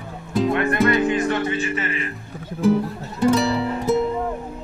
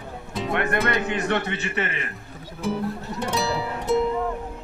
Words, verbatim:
By the way, he is not vegetarian.